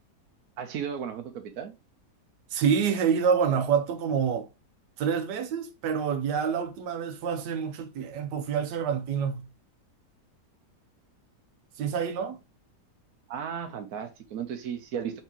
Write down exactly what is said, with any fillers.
¿Has ido a Guanajuato Capital? Sí, he ido a Guanajuato como tres veces, pero ya la última vez fue hace mucho tiempo, fui al Cervantino. ¿Sí es ahí, no? Ah, fantástico, ¿no? Entonces sí, sí has visto